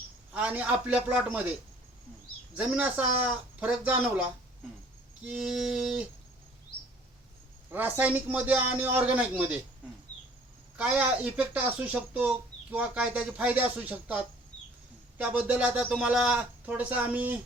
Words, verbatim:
आणि आपल्या प्लॉटमध्ये जमीन असा फरक जाणवला की रासायनिक मध्ये आणि ऑर्गॅनिक मध्ये काय इफेक्ट असू शकतो किंवा काय त्याचे फायदे असू शकतात त्याबद्दल आता तुम्हाला थोडंसं आम्ही